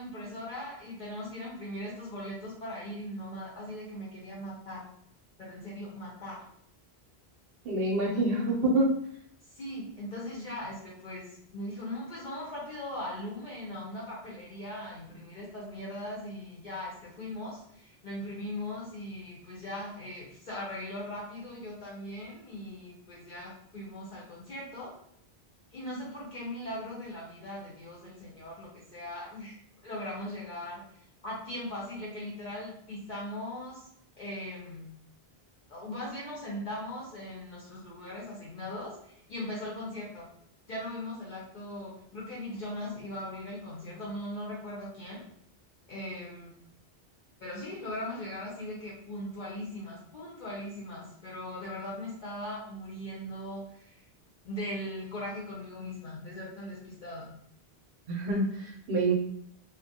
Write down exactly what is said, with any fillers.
impresora y tenemos que ir a imprimir estos boletos para ir, y mi mamá así de que me quería matar, pero en serio, matar. Me imagino. Sí, entonces ya, este, pues, me dijo, no, pues vamos rápido a Lumen, a una papelería, a imprimir estas mierdas, y ya, este, fuimos, lo imprimimos, y pues ya, eh, se arregló rápido, yo también, y pues ya fuimos al concierto, y no sé por qué milagro de la vida, de Dios, del Señor, lo que sea, logramos llegar a tiempo, así de que literal pisamos, eh, más bien nos sentamos en nuestros lugares asignados y empezó el concierto. Ya no vimos el acto, creo que Nick Jonas iba a abrir el concierto, no, no recuerdo quién, eh, pero sí, logramos llegar así de que puntualísimas, puntualísimas, pero de verdad me estaba muriendo del coraje conmigo misma, de ser tan despistada. Me